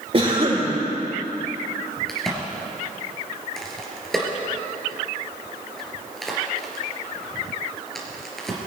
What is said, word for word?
(no speech)